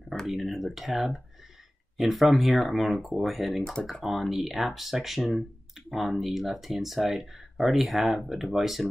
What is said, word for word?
already in another tab. And from here, I'm going to go ahead and click on the apps section on the left hand side. I already have a device in